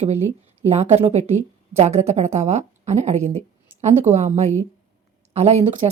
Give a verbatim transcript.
వెళ్ళి లాకర్లో పెట్టి జాగ్రత్త పెడతావా అని అడిగింది. అందుకు ఆ అమ్మాయి, అలా ఎందుకు చేస్తా